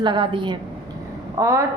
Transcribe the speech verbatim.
लगा दी हैं। और